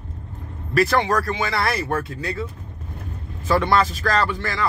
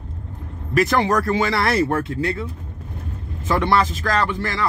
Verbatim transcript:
Bitch, I'm working when I ain't working, nigga. So to my subscribers, man, I